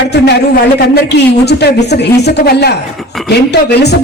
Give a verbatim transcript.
పడుతున్నారు. వాళ్ళకందరికీ ఉచిత ఇసుక వల్ల ఎంతో వెలుసు